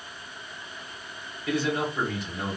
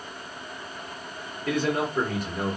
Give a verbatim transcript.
It is enough for me to know